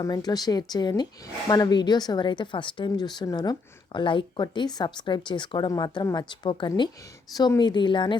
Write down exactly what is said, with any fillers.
కమెంట్లో share చేయండి. మన videos ఎవరైతే ఫస్ట్ టైం చూస్తున్నారో లైక్ కొట్టి సబ్స్క్రైబ్ చేసుకోవడం మాత్రం మర్చిపోకండి. సో మీరు ఇలానే